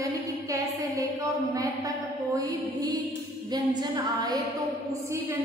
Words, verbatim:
यानी कि कै से लेकर मैं तक कोई भी व्यंजन आए तो उसी व्यंजन